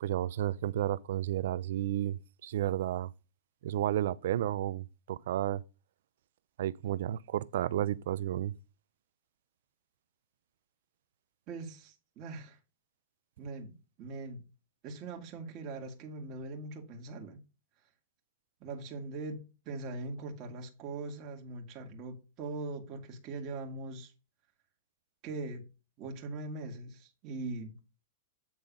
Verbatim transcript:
pues ya vos tenés que empezar a considerar si, si de verdad eso vale la pena o toca ahí como ya cortar la situación. Pues ah, me, me- es una opción que la verdad es que me, me duele mucho pensarla. La opción de pensar en cortar las cosas, mocharlo todo, porque es que ya llevamos, ¿qué? Ocho o nueve meses. Y